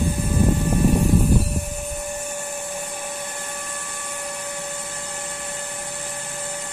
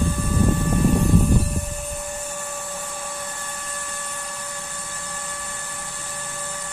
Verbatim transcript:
(no speech)